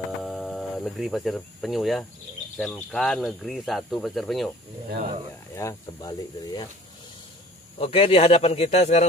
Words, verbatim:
uh, Negeri Pasir Penyu ya. S M K Negeri satu Pasir Penyu. Ya, ya, ya, sebalik dari ya. Oke, di hadapan kita sekarang